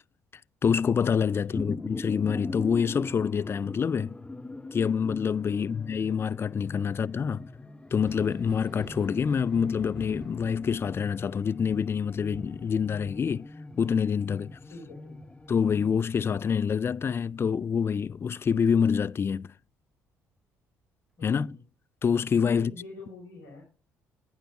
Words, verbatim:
तो उसको पता लग जाती है कैंसर की बीमारी, तो वो ये सब छोड़ देता है, मतलब है कि अब मतलब भाई मैं ये मार काट नहीं करना चाहता। तो मतलब मार काट छोड़ के मैं अब मतलब अपनी वाइफ के साथ रहना चाहता हूँ, जितने भी दिन मतलब ये जिंदा रहेगी उतने दिन तक। तो भाई वो उसके साथ रहने लग जाता है, तो वो भाई उसकी बीवी मर जाती है है ना। तो उसकी वाइफ, तो ये जो मूवी है,